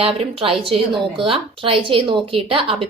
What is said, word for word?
എല്ലാവരും ട്രൈ ചെയ്ത് നോക്കുക. ട്രൈ ചെയ്ത് നോക്കിയിട്ട് അഭിപ്രായം